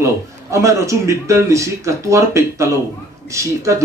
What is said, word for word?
lo amaro chu middle ni si ka tuar pe talo si ka